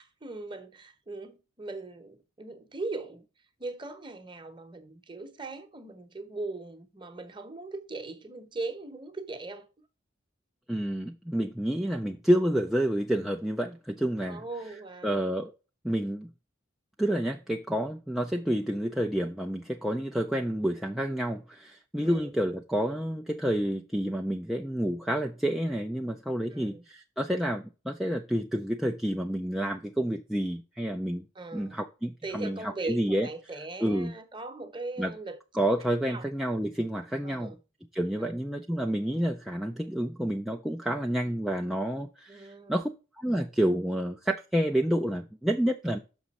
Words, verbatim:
Ừm, mình, ừm, mình, ừm, thí dụ như có ngày nào mà mình, kiểu, sáng mà mình, kiểu, buồn mà mình hổng muốn thức dậy, kiểu, mình chán mình hông muốn thức dậy hông? Ừm, mình nghĩ là mình chưa bao giờ rơi vào cái trường hợp như vậy. Nói chung là, Ồ, wow! ờ, mình tức là nhá, cái có nó sẽ tùy từng cái thời điểm và mình sẽ có những cái thói quen buổi sáng khác nhau. Ví dụ như, Ừm. kiểu là, có cái thời kỳ mà mình sẽ ngủ khá là trễ này, nhưng mà sau đấy thì Ừm. nó sẽ là nó sẽ là tùy từng cái thời kỳ mà mình làm cái công việc gì, hay là mình, Ờ, ừm, học những tùy học theo mình công học cái việc gì mà ấy. bạn sẽ Ừ, có một cái, và ơ, lịch có khác thói quen nhau. khác nhau, lịch sinh hoạt khác Ờ, nhau, thì kiểu như vậy. ờ. Nhưng nói chung là mình nghĩ là khả năng thích ứng của mình nó cũng khá là nhanh và nó nó Ừm. không quá là, kiểu, ờ, khắt khe đến độ là nhất nhất là